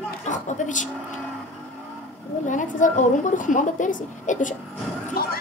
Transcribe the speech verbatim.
آخ بابا بیچ لعنت زار آروم برو ما به برسیم ای دوشه